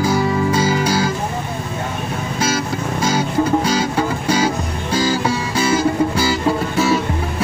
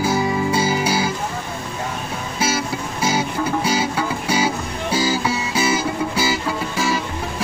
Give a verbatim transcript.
(no speech)